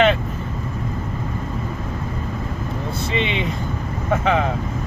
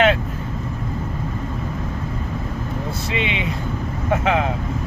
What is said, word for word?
We'll see.